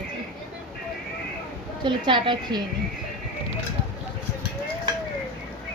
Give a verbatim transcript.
চলো চাটা খেয়ে নিই।